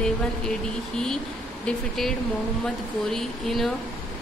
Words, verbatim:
eleven A D he defeated Muhammad Ghori in a